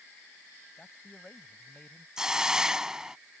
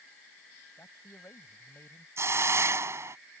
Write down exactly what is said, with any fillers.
That's the arrangement he made himself.